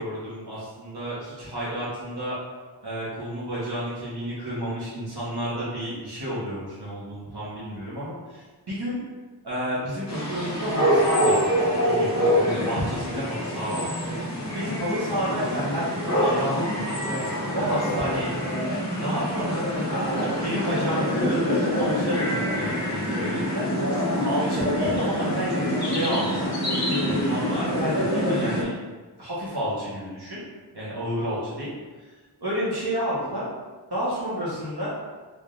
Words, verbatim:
gördüm. Aslında hiç hayatında, eee, kolunu, bacağını, kemiğini kırmamış insanlarda bir bir şey oluyormuş. Ne olduğunu tam bilmiyorum ama bir gün, eee, bizim okulumuzda halı saha vardı. İlkokulun bahçesinde halı saha var. Biz halı sahadayken ben ayağımı burktum ve hastaneye gittim. Daha sonrasında doktor benim bacağımı kırdı, alçıya götürmem gerektiğini söylediler. Alçı değil ama hafif şey alçı. Yani hafif alçı gibi düşün. Yani ağır alçı değil. Öyle bir şey aldılar. Daha sonrasında